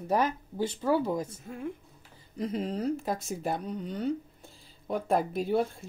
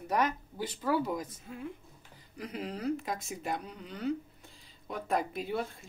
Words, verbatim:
Да? Будешь пробовать? Угу. Угу. Как всегда. Угу. Вот так берет хлеб.